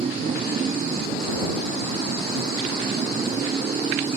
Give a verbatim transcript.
(no speech)